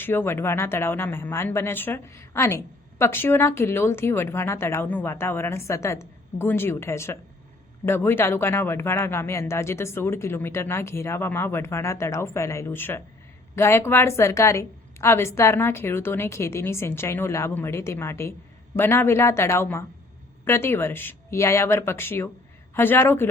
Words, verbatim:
પક્ષીઓ વઢવાણા તળાવના મહેમાન બને છે અને પક્ષીઓના કિલ્લોલથી વઢવાણા તળાવનું વાતાવરણ સતત ગુંજી ઉઠે છે. ડભોઈ તાલુકાના વઢવાણા ગામે અંદાજિત સોળ કિલોમીટરના ઘેરાવામાં વઢવાણા તળાવ ફેલાયેલું છે. ગાયકવાડ સરકારે આ વિસ્તારના ખેડૂતોને ખેતીની સિંચાઈનો લાભ મળે તે માટે બનાવેલા તળાવમાં પ્રતિવર્ષ યાયાવર પક્ષીઓ હજારો કિલો